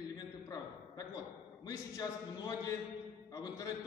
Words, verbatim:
элементы правды. Так вот, мы сейчас многие в интернете